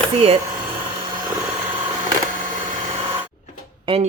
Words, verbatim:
see it. And